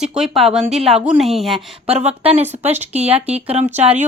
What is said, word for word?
कोई पाबंदी लागू नहीं है। प्रवक्ता ने स्पष्ट किया कि कर्मचारियों